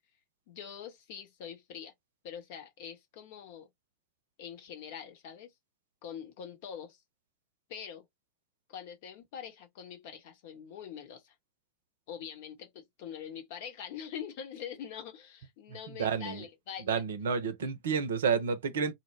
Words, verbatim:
Yo sí soy fría, pero o sea, es como en general, ¿sabes? Con, con todos. Pero cuando estoy en pareja, con mi pareja soy muy melosa. Obviamente, pues tú no eres mi pareja, ¿no? Entonces no, no me Dani, sale, vaya. Dani, no, yo te entiendo, o sea, no te quiero